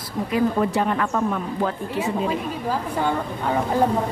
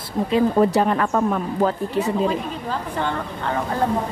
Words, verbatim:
Mungkin wejangan apa Mam buat Iki iya, sendiri? Iya pokoknya gitu. Aku selalu kalau kalau